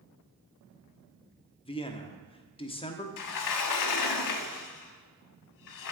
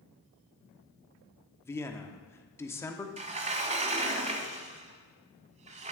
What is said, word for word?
Vienna, December